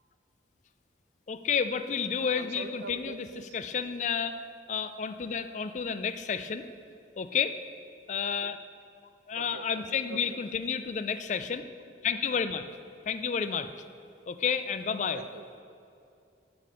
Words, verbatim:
Okay, what we'll do is we'll continue this discussion uh, uh, onto the onto the next session. Okay, uh, uh, I'm saying we'll continue to the next session. Thank you very much. Thank you very much. Okay, and bye bye.